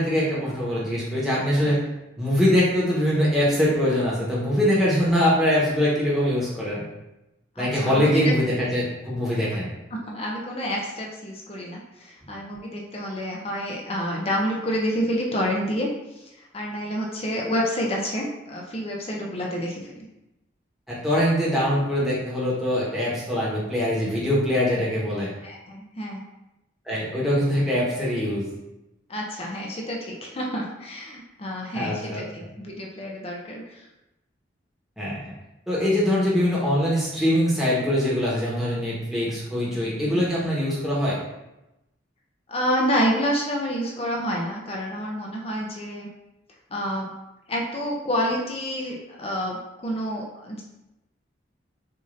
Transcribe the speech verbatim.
থেকে একটা প্রশ্ন করে জিজ্ঞেস করি যে, আপনি আসলে মুভি দেখতেও তো বিভিন্ন অ্যাপস এর প্রয়োজন আছে। তো মুভি দেখার জন্য আপনার অ্যাপস গুলা কিরকম ইউজ করেন? নাকি আচ্ছা হলে মুভি গিয়ে দেখ মুভি দেখা যায় মুভি দেখেন? আমি কোন অ্যাপস-ট্যাপস ইউজ করি না। আমি মুভি দেখতে হলে হয় আ ডাউনলোড করে দেখে ফেলি টরেন্ট দিয়ে। আর নাইলে হচ্ছে ওয়েবসাইট আছে। আ ফ্রি ওয়েবসাইট ওগুলাতে দেখে ফেলি। অ্যা টরেন্ট দিয়ে ডাউনলোড করে দেখতে হলেও তো একটা অ্যাপস তো লাগবে। প্লেয়ার যে ভিডিও প্লেয়ার যেটাকে বলে। হ্যাঁ, হ্যাঁ, হ্যাঁ। রাইট, ওইটাও কিন্তু একটা অ্যাপস এর ইউস। আচ্ছা হ্যাঁ, সেটা ঠিক। আ হ্যাঁ, আচ্ছা, সেটা ঠিক। আচ্ছা। ভিডিও প্লেয়ার এর দরকার। হ্যাঁ, হ্যাঁ। তো এই যে ধরেন যে বিভিন্ন অনলাইন স্ট্রিমিং সাইট গুলো যেগুলো আছে যেমন ধরেন Netflix, হইচই এগুলো কি আপনার ইউজ করা হয়? আ না এগুলো আসলে আমার ইউজ করা হয় না। কারণ আমার মনে হয় যে আ এত কোয়ালিটির আ কোন জি